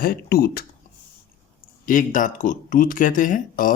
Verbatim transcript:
है टूथ। एक दांत को टूथ कहते हैं और